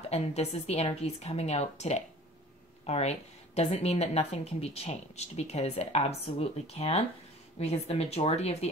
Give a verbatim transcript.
and this is the energies coming out today. All right. Doesn't mean that nothing can be changed, because it absolutely can, because the majority of the